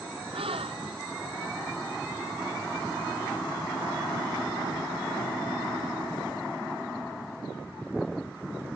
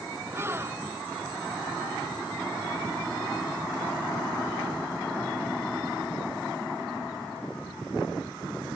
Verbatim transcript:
(no speech)